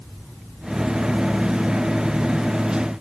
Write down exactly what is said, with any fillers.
(no speech)